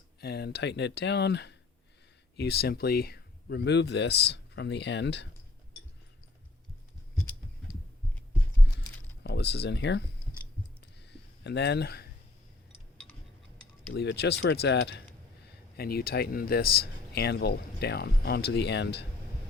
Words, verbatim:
and tighten it down, you simply remove this from the end while this is in here, and then you leave it just where it's at and you tighten this anvil down onto the end